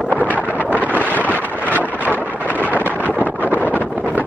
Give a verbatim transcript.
(no speech)